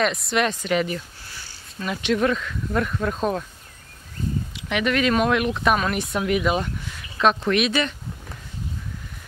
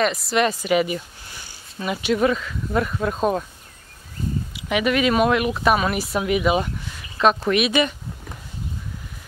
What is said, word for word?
Sve sredio. Znači vrh, vrh vrhova. Ajde da vidim ovaj luk tamo, nisam videla kako ide.